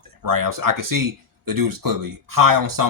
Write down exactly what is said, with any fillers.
right? I, was, I could see the dude is clearly high on something.